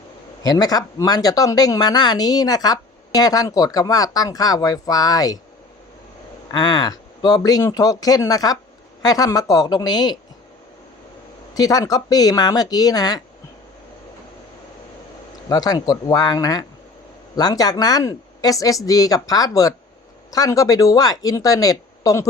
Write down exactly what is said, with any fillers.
เห็นไหมครับมันจะต้องเด้งมาหน้านี้นะครับให้ท่านกดคำว่าตั้งค่า Wi-Fi อ่าตัว Blink Token นะครับให้ท่านมากรอกตรงนี้ที่ท่าน Copy มาเมื่อกี้นะฮะแล้วท่านกดวางนะฮะหลังจากนั้น เอส เอส ดี กับ Password ท่านก็ไปดูว่าอินเทอร์เน็ตตรง